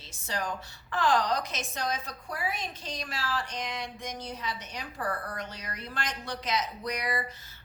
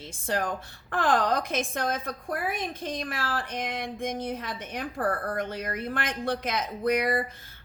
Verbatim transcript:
So, oh, okay, so if Aquarian came out and then you had the Emperor earlier, you might look at where